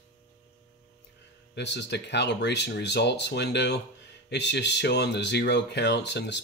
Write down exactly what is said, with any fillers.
This is the calibration results window. It's just showing the zero counts and the